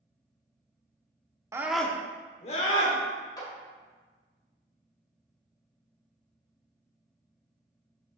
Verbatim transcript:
(no speech)